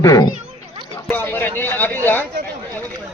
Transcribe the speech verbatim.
तो